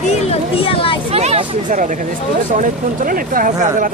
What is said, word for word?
অনেকক্ষণ চলে না একটা